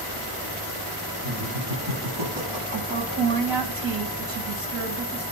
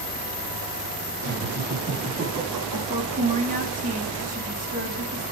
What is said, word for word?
A porco-mãe ativo, que served with